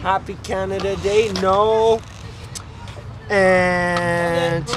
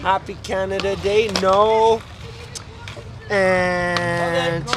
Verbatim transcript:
Happy Canada Day. No. And